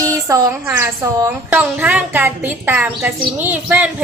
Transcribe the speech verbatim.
ปีสองห้าสองช่องทางการติดตามกสิมีแฟน